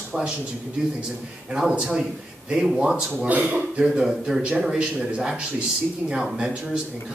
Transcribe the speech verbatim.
questions, you can do things. And, and I will tell you, they want to learn. They're, the, they're a generation that is actually seeking out mentors and